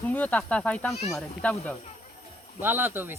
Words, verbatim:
তুমিও তাস্তা পাইতাম তোমারে কিতাব দাও বালা তো